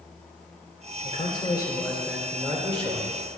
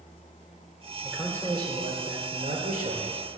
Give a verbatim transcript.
The constellation was, but cannot be shown.